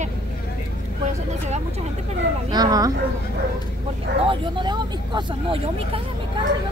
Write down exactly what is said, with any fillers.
Por eso no se va mucha gente, pero no la vida. Ajá. Porque no, yo no dejo mis cosas, no, yo mi casa, mi casa, yo